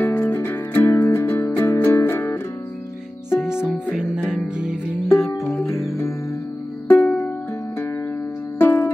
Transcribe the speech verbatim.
Say something, I'm giving up on you.